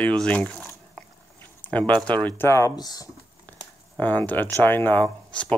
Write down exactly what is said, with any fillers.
using a battery tabs and a China spot